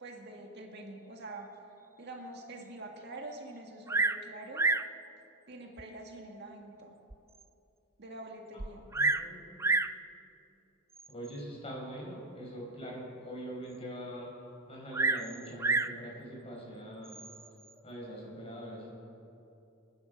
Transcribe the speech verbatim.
pues de, del Beni. O sea, digamos, es Viva Claro, si uno es usuario de Claro, tiene prelación en la venta de la boletería. Oye, eso está bueno. Eso, claro, obviamente va a jalar a mucha gente para que se pase a, a esas operadoras.